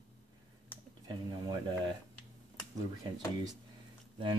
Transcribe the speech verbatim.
depending on what uh, lubricants used. Then